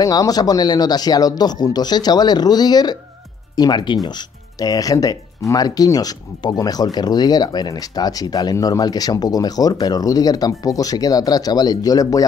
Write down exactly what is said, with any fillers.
Venga, vamos a ponerle nota así a los dos juntos, ¿eh, chavales? Rüdiger y Marquinhos. Eh, gente, Marquinhos un poco mejor que Rüdiger. A ver, en stats y tal es normal que sea un poco mejor, pero Rüdiger tampoco se queda atrás, chavales. Yo les voy a